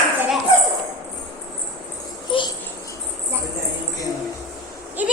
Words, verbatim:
ഇത്